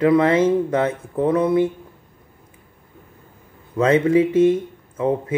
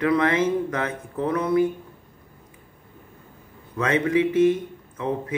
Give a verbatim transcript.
determine the economic viability of